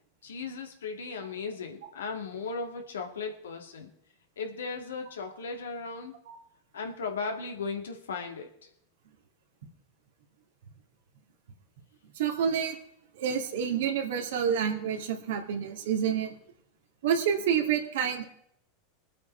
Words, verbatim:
Cheese is pretty amazing. I'm more of a chocolate person. If there's a chocolate around, I'm probably going to find it. Chocolate is a universal language of happiness, isn't it? What's your favorite kind